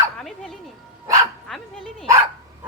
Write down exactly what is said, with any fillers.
আমি ফেলিনি, আমি ফেলিনি।